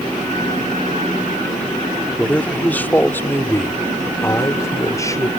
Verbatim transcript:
Whatever his faults may be, I feel sure